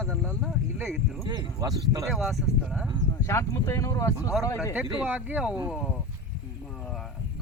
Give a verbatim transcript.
ಅದಲ್ಲೆಲ್ಲ ಇಲ್ಲೇ ಇದ್ರು, ವಾಸಸ್ಥಳ ವಾಸಸ್ಥಳ ಶಾಂತಮುತ್ತಯ್ಯನವರು ವಾಸ ಪ್ರತ್ಯೇಕವಾಗಿ ಅವು